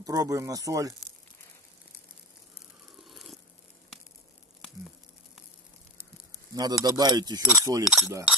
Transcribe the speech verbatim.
Пробуем на соль. Надо добавить еще соли сюда.